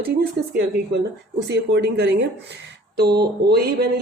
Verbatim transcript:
Continuous के square के equal ना, उसी अकॉर्डिंग करेंगे। तो ओ ए मैंने